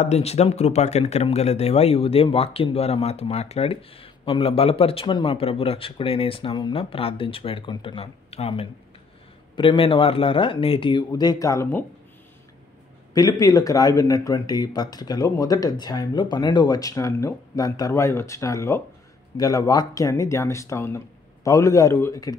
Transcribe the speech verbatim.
ప్రార్థించుదాం. కృపా కనికరం గల దేవా, ఈ ఉదయం వాక్యం ద్వారా మాతో మాట్లాడి మమ్మల్ని బలపరచమని మా ప్రభు రక్షకుడైన యేసు నామమున ప్రార్థించి వేడుకుంటున్నాం. ఆమేన్. ప్రియమైన వారలారా, నేటి ఉదయకాలము ఫిలిప్పీలకు రాయబడినటువంటి పత్రికలో మొదటి అధ్యాయంలో పన్నెండవ వచనాలను దాని తర్వాయి వచనాల్లో గల వాక్యాన్ని ధ్యానిస్తూ ఉన్నాం. పౌలు గారు ఇక్కడ